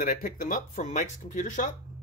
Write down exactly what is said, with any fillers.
that I picked them up from Mike's Computer Shop.